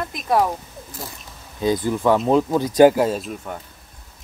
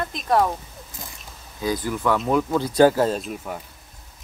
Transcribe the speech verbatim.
Mati kau. Hei Zulfa, mulutmu dijaga ya Zulfa.